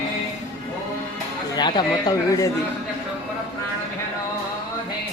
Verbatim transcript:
ఆట మొత్తం వీడేది